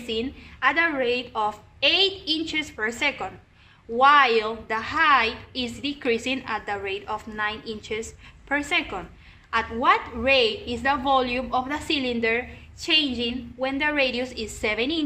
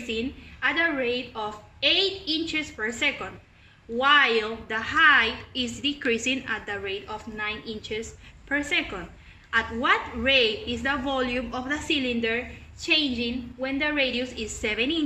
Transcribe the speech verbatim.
at a rate of eight inches per second, while the height is decreasing at the rate of nine inches per second. At what rate is the volume of the cylinder changing when the radius is seven inches?